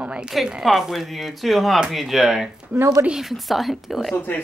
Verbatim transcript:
Oh my goodness. Cake pop with you too, huh, P J? Nobody even saw him do it.